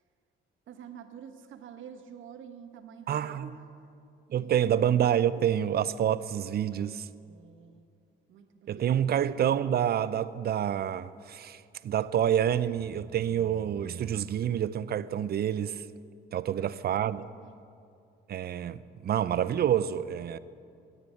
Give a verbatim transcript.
das armaduras dos Cavaleiros de Ouro em tamanho Ah, real. eu tenho, da Bandai, eu tenho as fotos, os vídeos. Muito Eu tenho um bonito. cartão da, da, da, da Toy Anime, eu tenho Estúdios Ghibli, eu tenho um cartão deles, autografado. Não, maravilhoso.